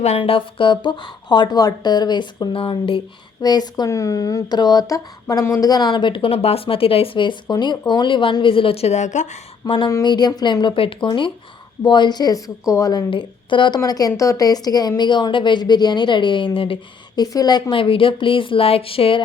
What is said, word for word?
One and half cup hot water వేసుకున్నా అండి. వేసుకున్న తర్వాత మనం ముందుగా నానబెట్టుకున్న బాస్మతి రైస్ వేసుకొని ఓన్లీ వన్ విజిల్ వచ్చేదాకా మనం మీడియం ఫ్లేమ్లో పెట్టుకొని బాయిల్ చేసుకోవాలండి. తర్వాత మనకు ఎంతో టేస్టీగా ఎమ్మీగా ఉండే వెజ్ బిర్యానీ రెడీ అయిందండి. If you like my video please like, share